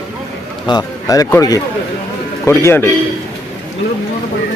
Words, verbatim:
അതിനെ കൊടുക്കി കൊടുക്കിയാണ്ട്